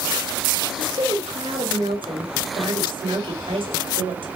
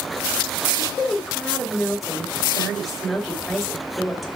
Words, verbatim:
You see a cloud of milk and a cloud of smoky places through it.